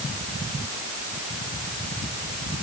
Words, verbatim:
(no speech)